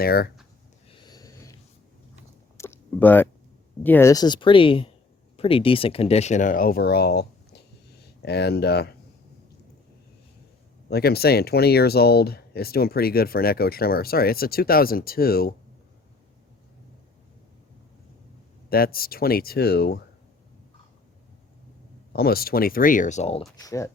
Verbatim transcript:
there. But yeah, this is pretty pretty decent condition overall. And uh, like I'm saying, twenty years old. It's doing pretty good for an Echo trimmer. Sorry, it's a two thousand two. That's twenty-two. Almost twenty-three years old. Shit.